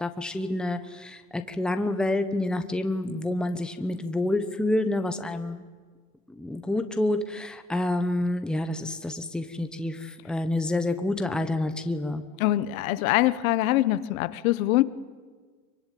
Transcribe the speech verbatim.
da verschiedene, äh, Klangwelten, je nachdem, wo man sich mit wohlfühlt, ne, was einem gut tut. Ähm, ja, das ist das ist definitiv, äh, 'ne sehr, sehr gute Alternative. Und also eine Frage habe ich noch zum Abschluss. Wohn